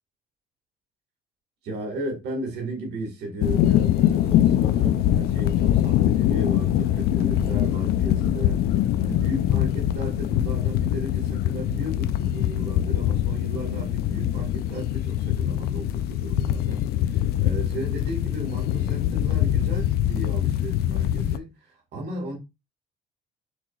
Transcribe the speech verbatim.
Ya evet, ben de senin gibi hissediyorum ya. Zaten her şey çok sahneleniyor artık. Filmler var piyasada. Büyük marketlerde bunlardan bir derece sakınabiliyorduk uzun yıllardır, ama son yıllarda artık büyük marketlerde çok sakınamaz olduk bu durumlardan. Ee, senin dediğin gibi Makro Center'lar güzel bir alışveriş merkezi, ama on